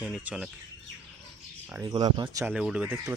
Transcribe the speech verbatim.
নিয়ে নিচ্ছে অনেক। আর এগুলো আপনার চালে উঠবে, দেখতে